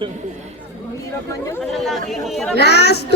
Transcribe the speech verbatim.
Last